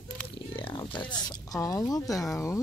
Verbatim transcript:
Yeah, that's all of those.